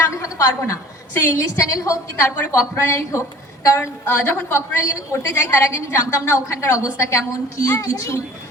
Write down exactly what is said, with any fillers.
আমি হয়তো পারবো না, সে ইংলিশ চ্যানেল হোক কি তারপরে পপ প্রণালী হোক, কারণ যখন পপ প্রণালী আমি করতে যাই তার আগে আমি জানতাম না ওখানকার অবস্থা কেমন কি কিছু।